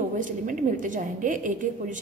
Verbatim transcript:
lowest element मिलते जाएंगे एक एक पोजीशन